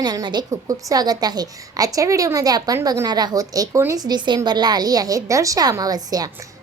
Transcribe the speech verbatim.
चॅनलमध्ये खूप खूप स्वागत आहे। आजच्या व्हिडिओमध्ये आपण बघणार आहोत एकोणीस डिसेंबरला आली आहे दर्श अमावस्या।